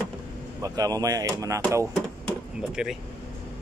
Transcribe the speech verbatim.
baka mamaya ay manakaw ang battery.